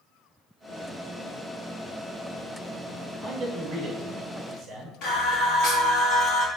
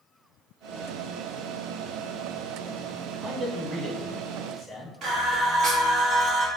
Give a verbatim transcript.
Why didn't you read it?